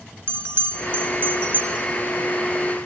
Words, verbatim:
(no speech)